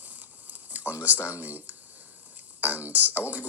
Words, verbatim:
Understand me? And I want people